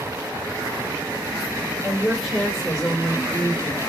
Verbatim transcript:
And your chance has only improved.